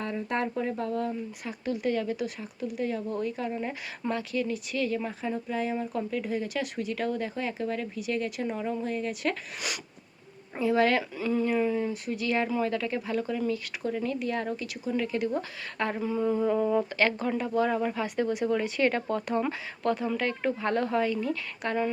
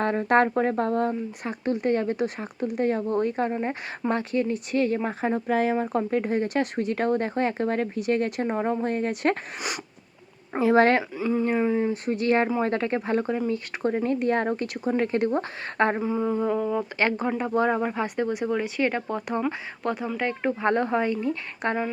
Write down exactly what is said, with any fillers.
আর তারপরে বাবা শাক তুলতে যাবে, তো শাক তুলতে যাব ওই কারণে মাখিয়ে নিচ্ছি। এই যে মাখানো প্রায় আমার কমপ্লিট হয়ে গেছে। আর সুজিটাও দেখো একেবারে ভিজে গেছে, নরম হয়ে গেছে। এবারে সুজি আর ময়দাটাকে ভালো করে মিক্সড করে নিই, দিয়ে আরও কিছুক্ষণ রেখে দেবো। আর এক ঘন্টা পর আবার ভাজতে বসে পড়েছি। এটা প্রথম প্রথমটা একটু ভালো হয়নি, কারণ